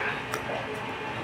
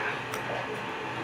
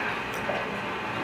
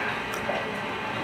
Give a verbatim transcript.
(no speech)